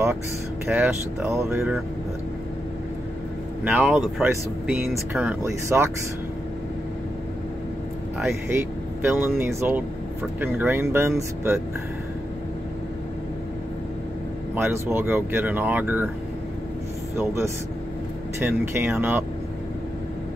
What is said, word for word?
bucks cash at the elevator, but now the price of beans currently sucks. I hate filling these old frickin' grain bins, but might as well go get an auger, fill this tin can up,